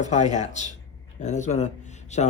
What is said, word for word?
hi-hats, and it's going to sound